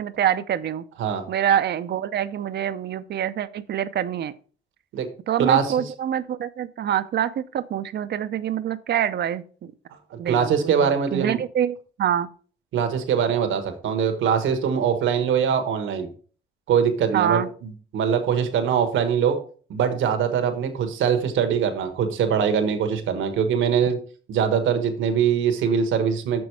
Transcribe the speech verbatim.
मैं तैयारी कर रही हूँ। हाँ मेरा गोल है कि मुझे यूपीएससी क्लियर करनी है। देख तो अब मैं क्लास सोच रहा हूँ, मैं थोड़ा सा हाँ क्लासेस का पूछ रही हूँ तेरे से कि मतलब क्या एडवाइस दे क्लासेस के बारे में कि तुझे लेनी चाहिए। हाँ। क्लासेस के बारे में बता सकता हूँ। देखो क्लासेस तुम ऑफलाइन लो या ऑनलाइन, कोई दिक्कत नहीं है, बट हाँ। मतलब कोशिश करना ऑफलाइन ही लो। बट ज़्यादातर अपने खुद सेल्फ स्टडी करना, खुद से पढ़ाई करने की कोशिश करना, क्योंकि मैंने ज़्यादातर जितने भी ये सिविल सर्विस में